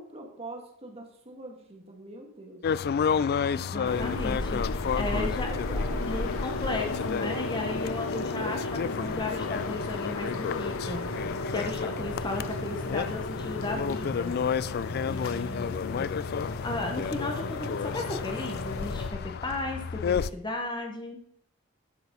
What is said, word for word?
propósito da sua vida, meu Deus. There's some real nice uh, in the background fog activity. Muito complexo, né? E aí eu, eu já acho que os lugares que acontecem que eles falam que a felicidade é o sentido da vida. A little bit of noise from handling of a microphone. Ah, no final de tudo, você quer ser feliz? A gente quer ter paz, ter felicidade.